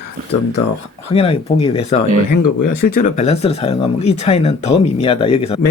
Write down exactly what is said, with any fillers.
좀 더 확연하게 보기 위해서 네. 이걸 한 거고요. 실제로 밸런스를 사용하면 이 차이는 더 미미하다. 여기서